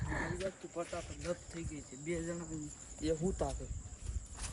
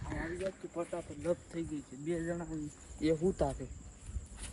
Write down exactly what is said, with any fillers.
મારી વાત તો ફટાફટ લપ થઈ ગઈ છે. બે જણા એ હુતા છે.